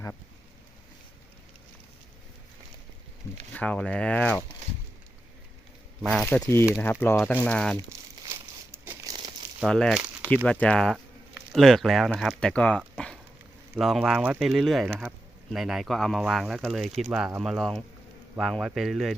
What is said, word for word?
ครับเข้าแล้วมาสักทีนะครับรอตั้งนานตอนแรกคิดว่าจะเลิกแล้วนะครับแต่ก็ลองวางไว้ไปเรื่อยๆนะครับไหนๆก็เอามาวางแล้วก็เลยคิดว่าเอามาลองวางไว้ไปเรื่อย